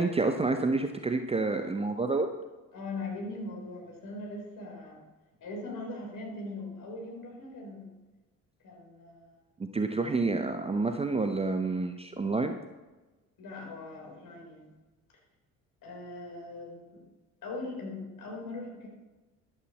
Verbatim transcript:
انت اصلا عايز تعملي شيفت كارير كالموضوع دوت؟ اه انا عاجبني الموضوع، بس انا لسه يعني لسه النهارده حرفيا تاني يوم. اول يوم رحنا كان كان انت بتروحي عامة ولا مش اونلاين؟ لا هو اوفلاين يعني. آم، اول اول مره رحنا كان